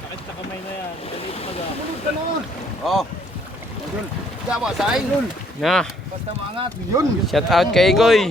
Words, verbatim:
Sakit sa kamay na yan. Galit pala. Tulog ka naman. Oo. Yun. Jawa sa akin. Na. Basta maangat. Yun. Shout out kay Goy.